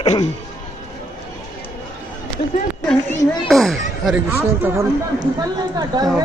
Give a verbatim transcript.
হরে কৃষ্ণ। তখন